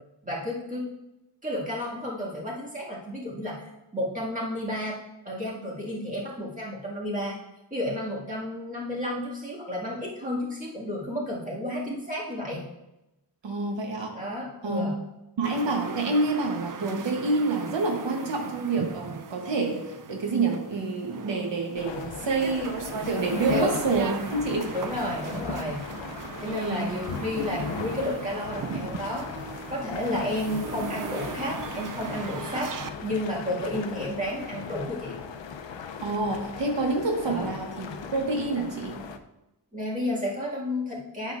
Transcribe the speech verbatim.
và cái cái cái lượng calo cũng không cần phải quá chính xác, là ví dụ như là một trăm năm mươi ba gram protein thì em bắt buộc phải ăn một trăm năm mươi ba. Ví dụ em ăn một trăm năm mươi lăm chút xíu, hoặc là ăn ít hơn chút xíu cũng được, không có cần phải quá chính xác như vậy. Ờ vậy ạ. Đó. Ờ. Mà em bảo, tại em nghe bảo là protein là rất là quan trọng trong việc uh, có thể để cái gì nhỉ? Ừ, để để để xây kiểu để build muscle chị. Đúng rồi, đúng rồi. Cho nên là nhiều khi là với cái lượng calo ngày hôm đó, có thể là em không ăn đủ carb, em không ăn đủ fat, nhưng mà protein thì em ráng ăn đủ của chị. Ồ, thế có những thực phẩm nào thì protein hả chị? Nè, bây giờ sẽ có trong thịt cá